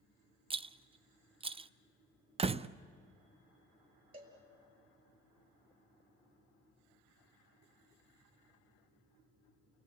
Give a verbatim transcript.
(no speech)